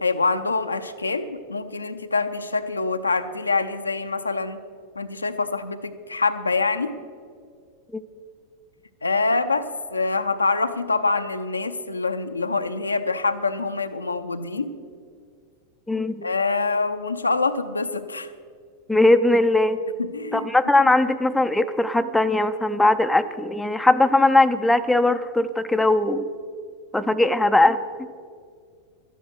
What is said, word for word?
هيبقوا عندهم اشكال، ممكن انت تاخدي الشكل وتعدلي عليه زي مثلا ما انت شايفه صاحبتك حابه يعني. آه بس آه هتعرفي طبعا الناس اللي هو اللي هي حابه ان هم يبقوا موجودين، مم. آه وان شاء الله تتبسط. بإذن الله. طب مثلا عندك مثلا ايه اقتراحات تانية مثلا بعد الأكل؟ يعني حابة فاهمة ان انا اجيب لها كده برضه تورتة كده و- وافاجئها بقى.